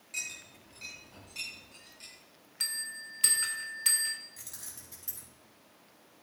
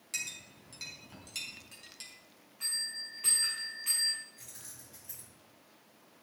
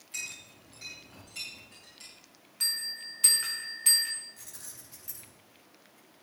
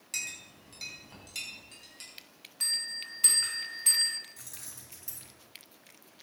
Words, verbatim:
(no speech)